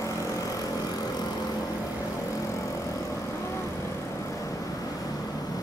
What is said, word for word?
(no speech)